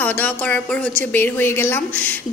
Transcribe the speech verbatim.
খাওয়া দাওয়া করার পর হচ্ছে বের হয়ে গেলাম